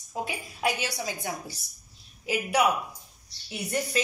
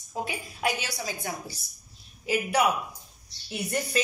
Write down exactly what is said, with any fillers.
Okay, I gave some examples. A dog is a